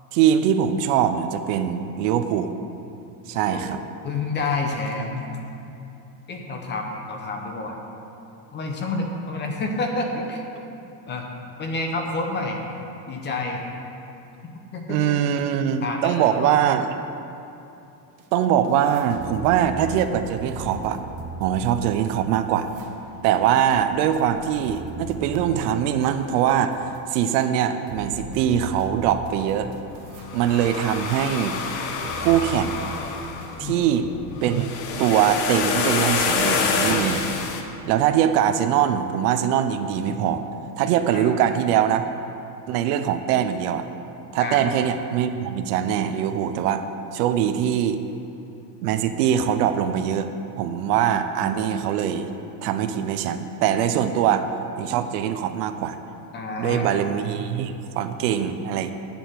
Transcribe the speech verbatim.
ทีมที่ผมชอบเนี่ยจะเป็นลิเวอร์พูลใช่ครับเพิ่งได้แชมป์เอ๊ะเราทำเราทำได้บ่อยไม่ช่างมันไม่เป็นไรเป็นไงครับโค้ชใหม่ดีใจอืมต้องบอกว่าต้องบอกว่าผมว่าถ้าเทียบกับเจอร์เก้นคล็อปอะผมชอบเจอร์เก้นคล็อปมากกว่าแต่ว่าด้วยความที่น่าจะเป็นเรื่องไทมิ่งมั้งเพราะว่าซีซั่นเนี้ยแมนซิตี้เขาดรอปไปเยอะมันเลยทำให้คู่แข่งที่เป็นตัวเต็งตัวเล่นเสมอแล้วถ้าเทียบกับอาร์เซนอลผมว่าอาร์เซนอลยังดีไม่พอถ้าเทียบกับฤดูกาลที่แล้วนะในเรื่องของแต้มอย่างเดียวอะถ้าแต้มแค่เนี้ยไม่เป็นแชมป์แน่ลิเวอร์พูลแต่ว่าโชคดีที่แมนซิตี้เขาดรอปลงไปเยอะผมว่าอาร์เน่เขาเลยทำให้ทีมได้แชมป์แต่ในส่วนตัวยังชอบเจอร์เก้นคล็อปมากกว่าด้วยบารมีความเก่งอะไร